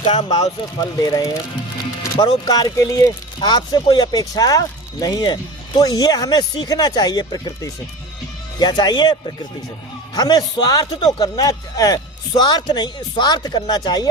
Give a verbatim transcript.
काम भाव से फल दे रहे हैं, परोपकार के लिए आपसे कोई अपेक्षा नहीं है। तो ये हमें सीखना चाहिए प्रकृति से। क्या चाहिए? प्रकृति से हमें स्वार्थ तो करना, स्वार्थ नहीं, स्वार्थ करना चाहिए।